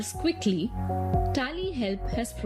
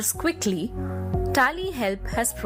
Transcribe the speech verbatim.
quickly, Tally Help has